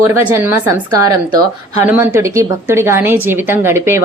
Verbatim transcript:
పూర్వజన్మ సంస్కారంతో హనుమంతుడికి భక్తుడిగానే జీవితం గడిపేవాడు.